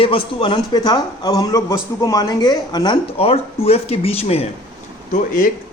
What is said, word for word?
ये वस्तु अनंत पे था, अब हम लोग वस्तु को मानेंगे अनंत और टू एफ के बीच में है। तो एक